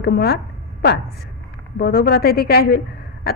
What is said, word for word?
मुळात पाच. बरोबर. आता इथे काय होईल,